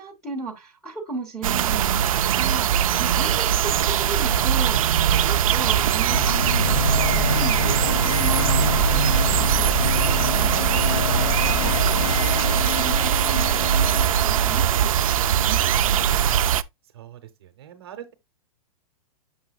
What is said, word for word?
なっていうのはあるかもしれないんですが、ま、現実的に見ると、ちょっとこの考え方って役に立ってしまうのかなと思います。そうですよね。まあ、ある